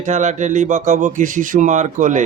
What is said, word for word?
ঠেলাঠেলি বকাবকি শিশু মার কোলে।